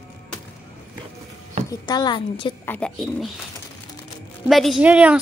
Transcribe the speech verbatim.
Kita lanjut, ada ini body shear yang